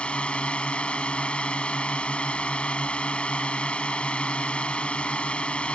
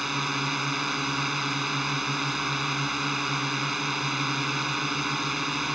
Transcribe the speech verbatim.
(no speech)